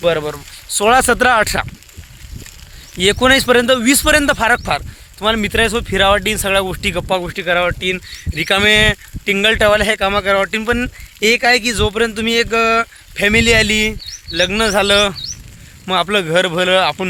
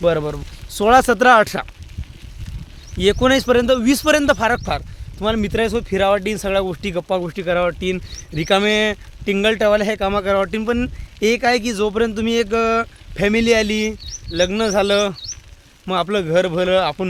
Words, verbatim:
बरं बरं सोळा सतरा अठरा एकोणीसपर्यंत वीसपर्यंत फारच फार तुम्हाला मित्रांसोबत फिरावं वाटतील, सगळ्या गोष्टी गप्पा गोष्टी करावं वाटतील, रिकामे टिंगल टवाला हे कामं करावं वाटतील. पण एक आहे की जोपर्यंत तुम्ही एक फॅमिली आली, लग्न झालं, मग आपलं घर भरलं, आपण